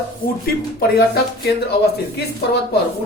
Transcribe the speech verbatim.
ऊटी पर्यटक केंद्र अवस्थित? किस पर्वत पर